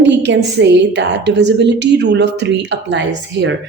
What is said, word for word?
we can say that divisibility rule of three applies here.